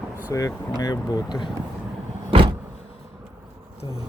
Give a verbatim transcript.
Все як має бути. Так.